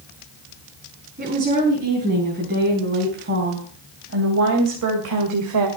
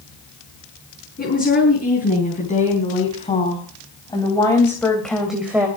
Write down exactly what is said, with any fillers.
It was early evening of a day in the late fall, and the Winesburg County Fair